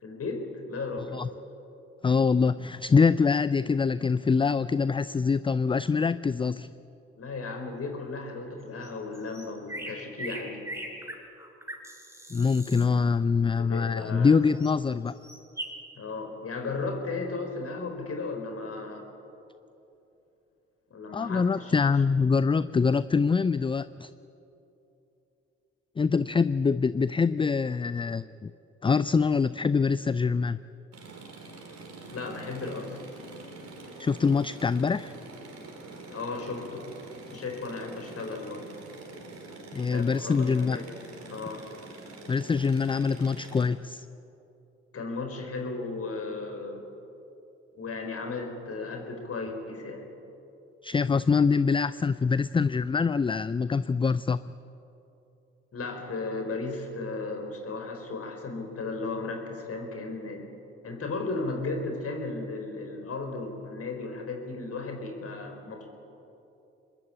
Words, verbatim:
البيت لا يا راجل. اه. اه والله، عشان الدنيا بتبقى هاديه كده، لكن في القهوه كده بحس زيطه وما ببقاش مركز اصلا. لا يا عم، دي كلها حلاوتها في القهوة واللمة والتشجيع دي. ممكن اه، ما ما دي بتبقى. وجهه نظر بقى. اه يعني جربت ايه تقعد في القهوة قبل كده ولا ما ولا ما اه جربت يا قعدتش؟ عم، جربت جربت المهم دلوقتي. انت بتحب بتحب آه، ارسنال ولا بتحب باريس سان جيرمان؟ لا بحب الأرسنال. شفت الماتش بتاع امبارح؟ اه شفته، كنت شايف وانا قاعد بشتغل برضه. كنت آه، قاعد باريس سان بخلص جيرمان. حاجة. اه باريس سان جيرمان عملت ماتش كويس. كان ماتش حلو آه، ويعني عملت آه، أدت كويس يعني. شايف عثمان ديمبلي احسن في باريس سان جيرمان ولا لما كان في البارسا؟ لا في باريس آه، مستواه حاسه أحسن، وابتدى اللي هو مركز، فاهم؟ كأن أنت برضو لما تجدد، فاهم؟ ال ال الأرض والنادي والحاجات دي الواحد بيبقى